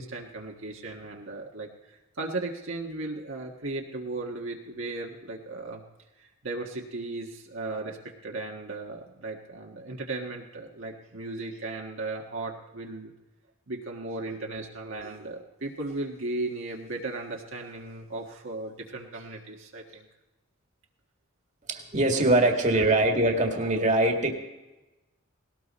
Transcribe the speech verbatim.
instant communication and uh, like culture exchange will uh, create a world with where like uh, diversity is uh, respected and uh, like and entertainment uh, like music and uh, art will become more international and uh, people will gain a better understanding of uh, different communities, I think. Yes, you are actually right. You are completely right.